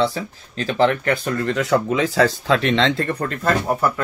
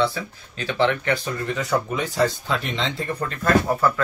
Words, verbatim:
আছেন নিতে পারেন ক্যাশ সেলের ভিতরে সবগুলাই সাইজ থার্টি নাইন থেকে ফর্টি ফাইভ অফার